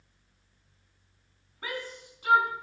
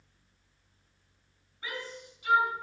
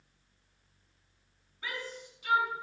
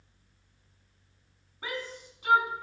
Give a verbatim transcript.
mister